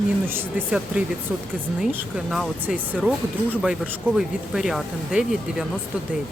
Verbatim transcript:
Мінус шістдесят три відсотки знижки на оцей сирок «Дружба» і вершковий від Пирятин дев'ять дев'яносто дев'ять.